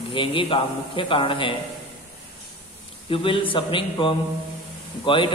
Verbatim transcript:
dengue का मुख्य कारण है पीपल सफरिंग फ्रॉम गॉइट